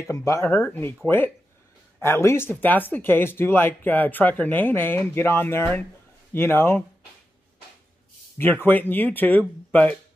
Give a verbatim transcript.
him butthurt and he quit. At least if that's the case, do like uh, Trucker Nene and get on there and, you know, you're quitting YouTube, but